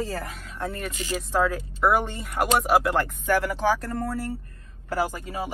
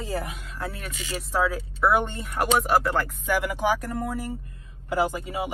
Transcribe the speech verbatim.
Yeah, I needed to get started early. I was up at like seven o'clock in the morning, but I was like, you know,